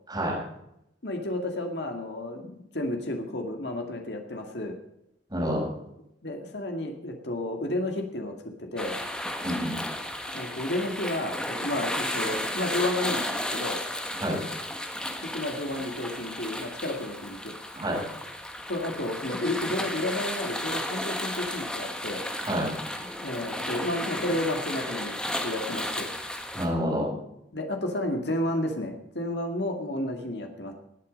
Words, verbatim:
はい。まあ、一応私は、まあ、あの、全部チューブ、後部、まあ、まとめてやってます。なるほど。で、さらに、えっと、腕の日っていうのを作ってて、うんえっと、腕の日は、まあ、一応、まあ、上腕がないんですけど、はい。的な上腕二頭筋っていう、まあ、力との筋肉。はい。と、あと、その腕の裏側にある、それが関節筋という筋肉があって、はい。えー、あと、まあ、それが背中にやってます。なるほど。で、あとさらに前腕ですね。前腕も同じ日にやってます。